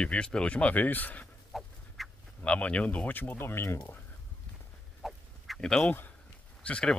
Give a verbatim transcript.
E visto pela última vez na manhã do último domingo. Então, se inscreva.